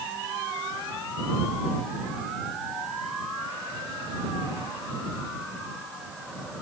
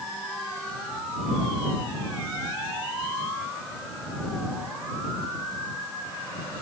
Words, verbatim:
(no speech)